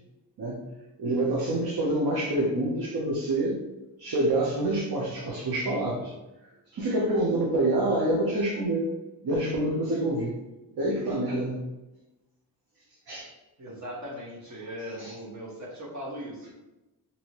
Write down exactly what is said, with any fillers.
né? Ele vai estar sempre te fazendo mais perguntas para você chegar às suas respostas, com as suas palavras. Se tu fica perguntando para a I A, a I A vai te responder. E responder o que você quer ouvir. É aí que tá a merda. Exatamente. É, no meu set eu falo isso.